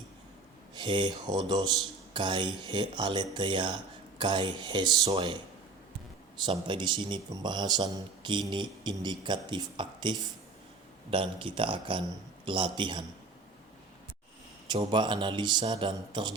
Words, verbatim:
he hodos kai he aletheia kai he soe. Sampai di sini pembahasan kini indikatif aktif dan kita akan latihan. Coba analisa dan terjemahkan